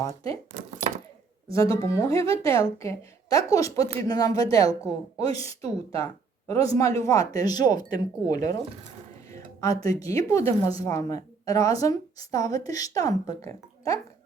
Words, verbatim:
за допомогою виделки. Також потрібно нам виделку ось тут розмалювати жовтим кольором. А тоді будемо з вами разом ставити штампики. Так?